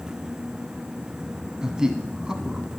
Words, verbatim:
nanti apa